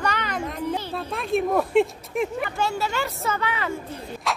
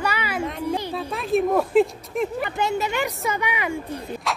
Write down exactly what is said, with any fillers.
Avanti. Papà che muore. Pende verso avanti.